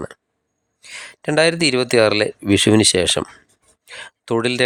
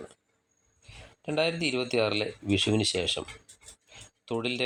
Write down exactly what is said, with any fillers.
രണ്ടായിരത്തി ഇരുപത്തി ആറിലെ വിഷുവിന് ശേഷം തൊഴിൽ